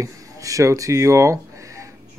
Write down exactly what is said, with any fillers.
show to you all.